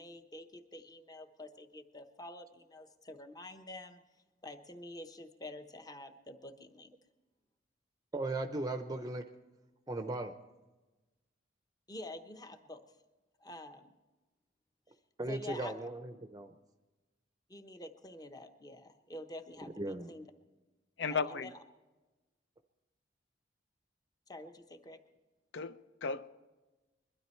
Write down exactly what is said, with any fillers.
They get the email, plus they get the follow-up emails to remind them. Like, to me, it's just better to have the booking link. Oh, yeah, I do have the booking link on the bottom. Yeah, you have both. Um, I need so to yeah, take out I, one. I need to take out. You need to clean it up. Yeah, it'll definitely have to yeah. be cleaned up. And by the way, sorry, what did you say, Greg? Go, go.